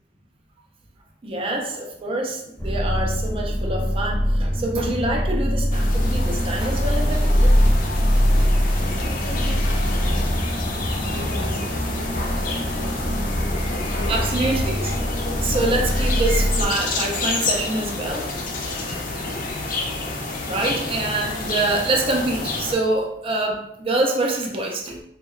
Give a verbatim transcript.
Yes, of course. They are so much full of fun. So, would you like to do this activity this time as well in the future? Absolutely. So, let's keep this fly, like fun session as well, right? And uh, let's compete. So, uh, girls versus boys too.